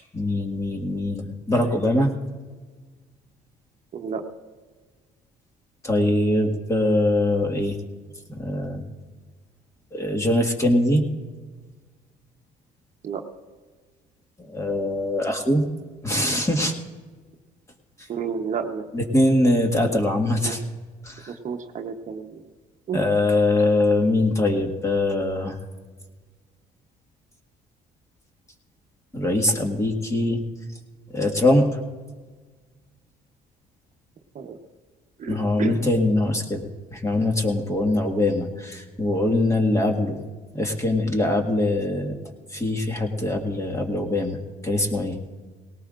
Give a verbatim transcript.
مين مين مين باراك أوباما؟ لا. طيب آه إيه آه جون اف كينيدي؟ لا. آه أخوه؟ مين؟ لا. الاتنين اتقتلوا عامة. مش اسموش حاجة تانية. آه مين طيب آه رئيس أمريكي؟ آه ترامب؟ هو مين تاني ناقص كده؟ احنا قلنا ترامب وقلنا أوباما وقلنا اللي قبله اف كان اللي قبل، في في حد قبل قبل أوباما كان اسمه ايه؟